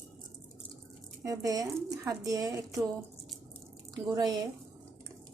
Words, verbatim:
এভাবে হাত দিয়ে একটু ঘুরাইয়ে